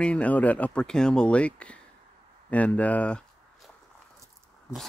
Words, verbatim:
Out at Upper Campbell Lake, and uh, I'm just